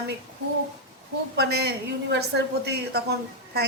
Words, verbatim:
আমি খুব খুব মানে ইউনিভার্সের প্রতি তখন থ্যাংক